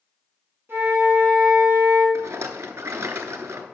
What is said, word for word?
(no speech)